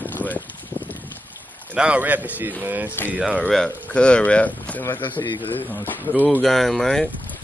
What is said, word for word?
What? And I don't rap and shit, man. Shit, I don't rap. Cuz rap. Seem like that shit, cuz. Cool gang, man.